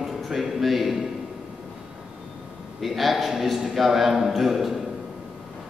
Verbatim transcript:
to treat me. The action is to go out and do it.